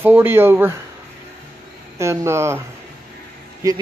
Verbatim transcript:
forty over and uh,